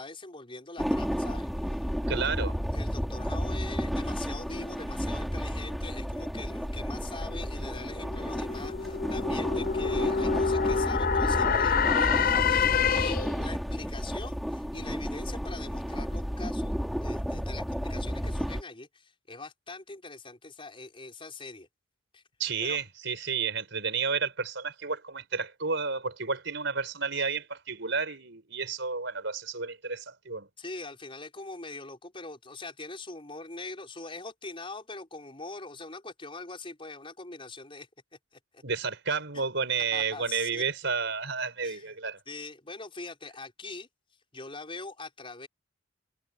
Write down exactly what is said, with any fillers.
desenvolviendo la trama, ¿sabes? Claro. El doctor House es demasiado vivo, demasiado inteligente, es como que el que más sabe y le da el ejemplo a los demás también de que hay cosas que sabe, pero siempre la explicación y la evidencia para demostrar los casos de, de- de las complicaciones que surgen allí. Es bastante interesante esa, e- esa serie. Sí, Pero sí, sí, es entretenido ver al personaje igual cómo interactúa, porque igual tiene una personalidad bien particular y, y eso, bueno, lo hace súper interesante y bueno. sí, al final es como medio loco, pero, o sea, tiene su humor negro, su, es obstinado, pero con humor, o sea, una cuestión algo así, pues, una combinación de... De sarcasmo con, eh, con eh, Sí, viveza médica, claro. sí. Bueno, fíjate, aquí yo la veo a través